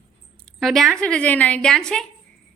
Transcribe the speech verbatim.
dance అంటే చేయి Nani, dance చేయి,